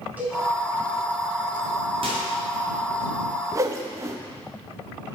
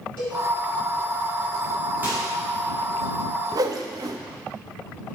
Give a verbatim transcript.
(no speech)